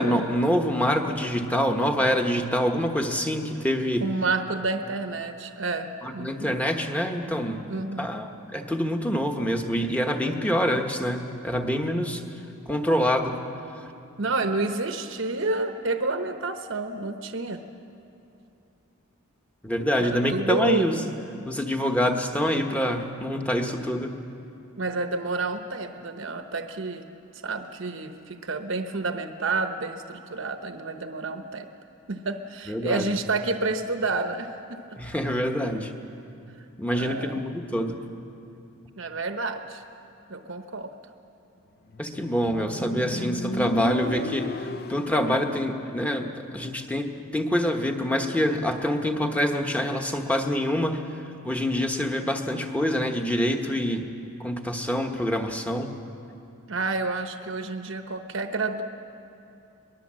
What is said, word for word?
um novo marco digital, nova era digital, alguma coisa assim que teve... Um marco da internet, é. Marco da internet, né? Então, uhum. tá, é tudo muito novo mesmo. E, e era bem pior antes, né? Era bem menos controlado. Não, não existia regulamentação, não tinha. Verdade, ainda bem que estão aí, os, os advogados estão aí para montar isso tudo. Mas vai demorar um tempo, Daniel, até que, sabe, que fica bem fundamentado, bem estruturado, ainda vai demorar um tempo. Verdade. E a gente está aqui para estudar, né? É verdade. Imagino que no mundo todo. É verdade, eu concordo. Mas que bom, meu, saber assim do seu trabalho, ver que o teu trabalho tem, né, a gente tem, tem coisa a ver, por mais que até um tempo atrás não tinha relação quase nenhuma, hoje em dia você vê bastante coisa, né, de direito e computação, programação. Ah, eu acho que hoje em dia qualquer gradu...